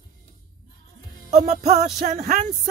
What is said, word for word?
Oh, my posh and handsome.